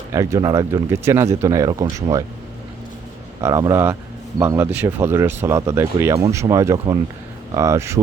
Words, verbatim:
একজন আর একজনকে চেনা যেত না এরকম সময়। আর আমরা বাংলাদেশে ফজরের সালাত আদায় করি এমন সময় যখন